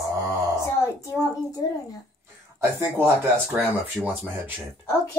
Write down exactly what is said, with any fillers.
Ah. So, do you want me to do it or not? I think we'll have to ask Grandma if she wants my head shaved. Okay.